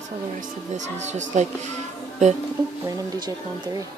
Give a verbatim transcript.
So the rest of this is just like the oh, random D J Pond three.